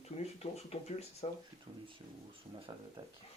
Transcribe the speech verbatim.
Tout nu sous ton, sous ton pull, c'est ça? Je suis tout nu sous, sous ma salle d'attaque.